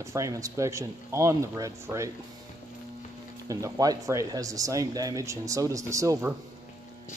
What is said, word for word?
frame inspection on the red freight, and the white freight has the same damage, and so does the silver.